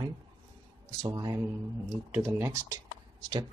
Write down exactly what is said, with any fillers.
So I am to the next step.